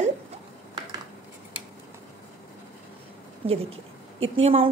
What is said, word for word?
ये देखिए इतनी अमाउंट